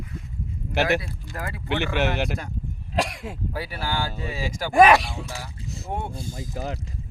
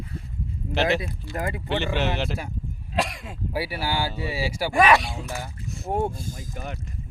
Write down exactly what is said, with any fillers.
கட்டு இந்த வாட்டி போட்டு போயிட்டு நான் எக்ஸ்ட்ரா போட்டேன் உள்ள. Oh my God